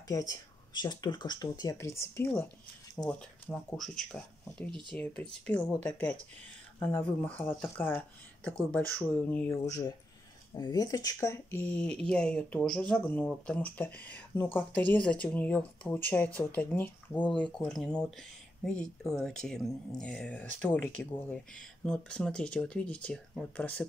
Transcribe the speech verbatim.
Опять сейчас только что вот я прицепила. Вот макушечка. Вот видите, я ее прицепила. Вот опять она вымахала такая, такой большой у нее уже веточка. И я ее тоже загнула, потому что, ну, как-то резать у нее получается вот одни голые корни. Ну, вот видите, эти э, стволики голые. Ну, вот посмотрите, вот видите, вот просып